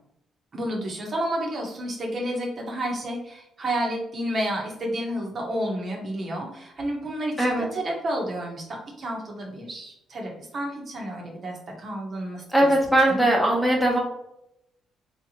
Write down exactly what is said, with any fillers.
Bunu düşünsem ama biliyorsun, işte, gelecekte de her şey hayal ettiğin veya istediğin hızda olmayabiliyor. Hani, bunlar için de Evet. terapi alıyorum, işte. iki haftada bir terapi. Sen hiç, hani, öyle bir destek aldın mı stres Evet, ben için? de almaya devam